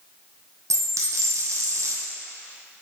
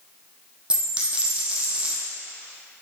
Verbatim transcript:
(no speech)